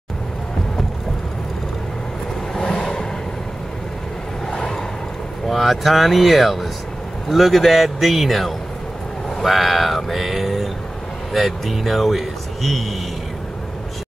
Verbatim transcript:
Why, Tiny Ellis, look at that Dino. Wow, man, that Dino is huge.